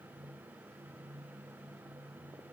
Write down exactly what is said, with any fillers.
(no speech)